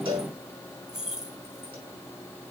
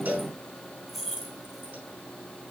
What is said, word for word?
(no speech)